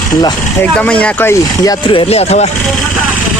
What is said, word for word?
ल एकदमै यहाँकै यात्रुहरूले अथवा